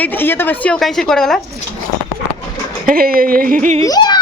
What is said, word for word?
ये तो बेसी कहीं से कुआडे गला